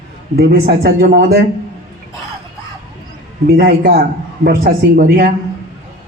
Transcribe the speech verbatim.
देवेश आचार्य महोदय, विधायिका वर्षा सिंह बरिया,